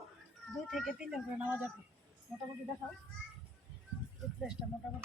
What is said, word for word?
দুই থেকে তিন দিন করে নেওয়া যাবে। মোটামুটি দেখাও টুথপেস্টটা মোটামুটি